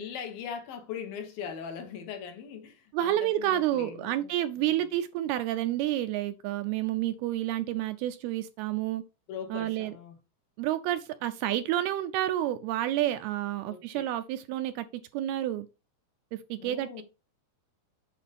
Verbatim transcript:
పెళ్లయ్యాక అప్పుడు ఇన్వెస్ట్ చేయాలి వాళ్ళ మీద గానీ, వాళ్ళ మీద అంతకుముందు కాదు. అసలు లేదు. అంటే వీళ్ళు తీసుకుంటారు గదండీ! లైక్ మేము మీకు ఇలాంటి మ్యాచెస్ చూయిస్తాము. ఆహ్, బ్రోకర్సా? లేదు బ్రోకర్స్ ఆ సైట్‌లోనే ఉంటారు. వాళ్ళే ఆహ్, ఓకే. ఆఫీషియల్ ఆఫీస్‌లోనే కట్టించుకున్నారు. ఫిఫ్టీ కే ఓహ్! కట్టి